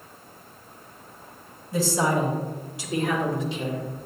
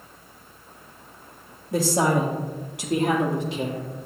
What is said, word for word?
This item to be handled with care.